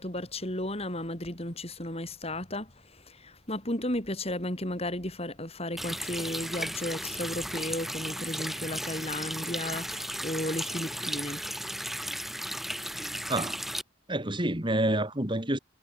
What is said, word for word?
Barcellona, ma a Madrid non ci sono mai stata, ma appunto mi piacerebbe anche magari di far, fare qualche viaggio extraeuropeo, come per esempio la Thailandia o le Filippine. Ah, ecco sì, eh, appunto anch'io